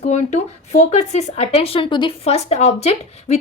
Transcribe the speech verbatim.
going to focus his attention to the first object with